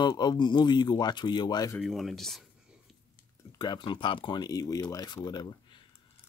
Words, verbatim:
A, a movie you can watch with your wife if you want to just grab some popcorn and eat with your wife or whatever.